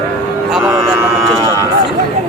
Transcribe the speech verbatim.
আবারও দেখানোর চেষ্টা করছি।